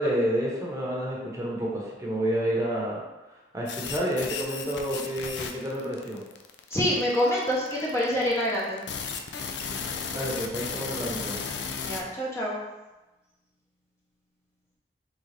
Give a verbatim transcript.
de, de eso, me da ganas de escuchar un poco, así que me voy a ir a, a escuchar y ahí te comento qué, qué tal me pareció. Sí, me comentas qué te parece Ariana Grande. Dale, pues ahí estamos hablando. Ya, chao, chao.